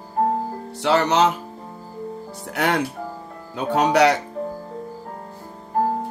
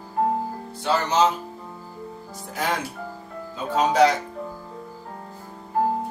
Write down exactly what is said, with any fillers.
Sorry, Ma. It's the end. No comeback.